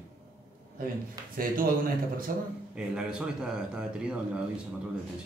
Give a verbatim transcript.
Está bien. ¿Se detuvo alguna de estas personas? El agresor está, está detenido en la audiencia de control de detención.